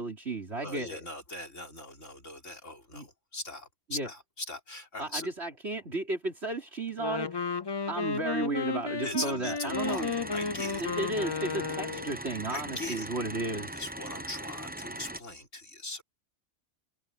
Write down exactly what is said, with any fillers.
Philly cheese. I oh, get yeah, it. No, that no, no, no, no, that. Oh no, stop, yeah. stop, stop. All right, I, so, I just I can't. If it says cheese on it, I'm very weird about it. Just so that I don't know. I get it. It is. It's a texture thing. Honestly, is what it is. It's what I'm trying to explain to you, sir.